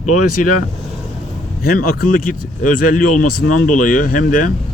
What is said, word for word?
Dolayısıyla hem akıllı kit özelliği olmasından dolayı hem de